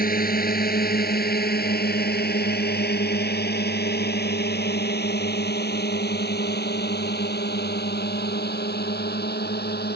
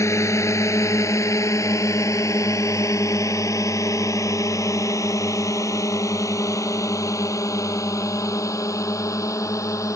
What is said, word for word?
(no speech)